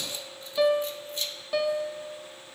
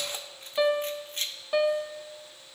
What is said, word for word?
(no speech)